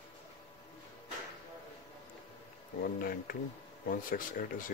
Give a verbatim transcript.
one nine two one six eight zero